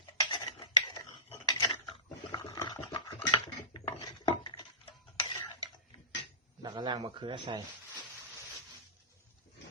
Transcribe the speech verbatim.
แล้วก็ล้างมะเขือใส่